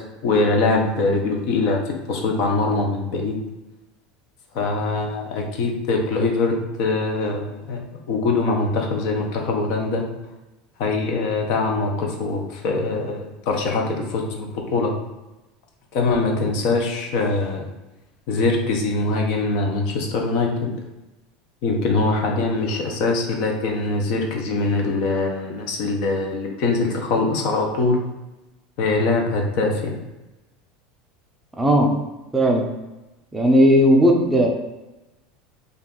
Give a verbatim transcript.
ولعب رجله تقيلة في التصويب على المرمى من بعيد، فأكيد كلويفرت وجوده مع منتخب زي منتخب هولندا هيدعم موقفه في ترشيحات الفوز بالبطولة. كما ما تنساش زيركزي مهاجم مانشستر يونايتد، يمكن هو حاليا مش أساسي لكن زيركزي من الناس اللي بتنزل تخلص على طول، لاعب هداف يعني. اه فعلا، يعني وجود